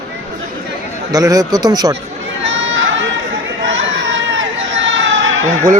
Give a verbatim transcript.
দলের হয়ে প্রথম শট এবং গোলের